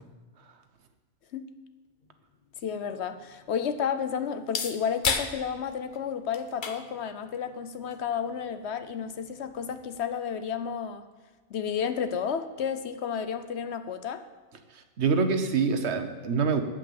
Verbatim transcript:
Sí, es verdad. Hoy estaba pensando, porque igual hay cosas que lo vamos a tener como grupales para todos, como además del consumo de cada uno en el bar, y no sé si esas cosas quizás las deberíamos dividir entre todos. ¿Qué decís? ¿Cómo deberíamos tener una cuota? Yo creo que sí, o sea, no me